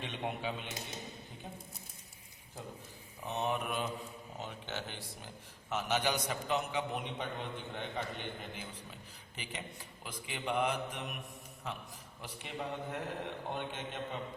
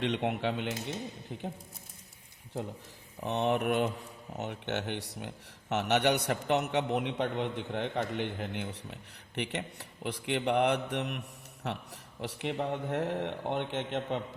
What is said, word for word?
टिलकोंका मिलेंगे, ठीक है। चलो और और क्या है इसमें, हाँ नाजाल सेप्टम का बोनी पार्ट बस दिख रहा है, कार्टिलेज है नहीं उसमें, ठीक है। उसके बाद हाँ उसके बाद है और क्या क्या